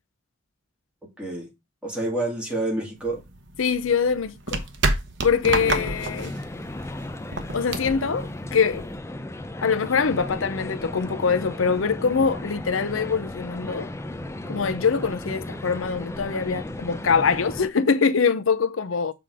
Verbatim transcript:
Ok. O sea, igual Ciudad de México. Sí, Ciudad de México. Porque, o sea, siento que a lo mejor a mi papá también le tocó un poco de eso, pero ver cómo literal va evolucionando. Como yo lo conocí de esta forma, donde todavía había como caballos, y un poco como